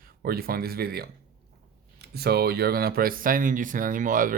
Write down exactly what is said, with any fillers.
where you found this video. So you're gonna press sign in using an email address